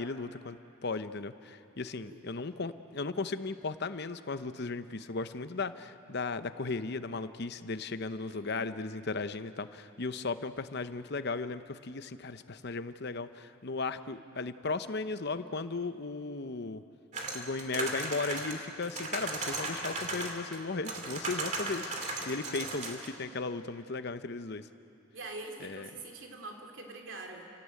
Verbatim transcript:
ele luta quando pode, entendeu? E assim, eu não, eu não consigo me importar menos com as lutas de One Piece. Eu gosto muito da, da, da correria, da maluquice, deles chegando nos lugares, deles interagindo e tal. E o Usopp é um personagem muito legal. E eu lembro que eu fiquei assim, cara, esse personagem é muito legal. No arco ali próximo a Enies Lobby, quando o, o Going Merry vai embora, e ele fica assim, cara, vocês vão deixar o companheiro de vocês morrer, vocês vão fazer isso. E ele peita o Luffy e tem aquela luta muito legal entre eles dois. E aí eles ficam é... se sentindo mal porque brigaram.